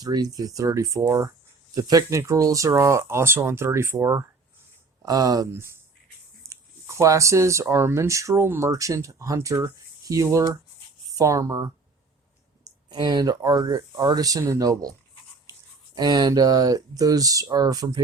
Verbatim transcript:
three through thirty-four. The picnic rules are also on thirty-four. Um, classes are minstrel, merchant, hunter, healer, farmer, and art, artisan and noble. And uh, those are from page